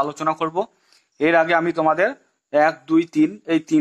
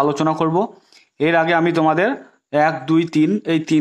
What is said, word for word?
আলোচনা করব। এর আগে আমি তোমাদের এক দুই তিন এই তিন